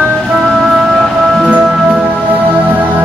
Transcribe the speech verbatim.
(no speech)